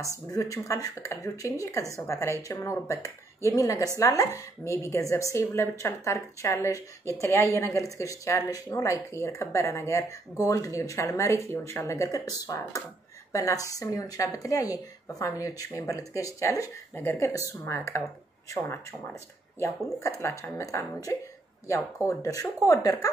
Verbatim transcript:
ልጆችም ካለሽ በቃ ልጆቼ እንጂ ከዚህ ሰው ጋር ተለያይቼ ምኖርበት የሚል ነገር ስላለ ሜቢ ገንዘብ ሴቭ ለብቻ ልታርግ ትችያለሽ የተለያየ ነገር ልትገዥ ትችያለሽ you know like የከበረ ነገር ጎልድ ሊሆን ይችላል መሬት ሊሆን ይችላል ነገር ግን እሱ አያውቅም በእናትሽ ስም ሊሆን ይችላል በተለያየ በፋሚሊዎች ሜምበር ልትገዥ ትችያለሽ ነገር ግን እሱ ማያውቀው ሾናቸው ማለት ነው ያ ሁሉ ከጥላቻ የሚመጣ ነው እንጂ ያው ከወደርሽው ከወደርካ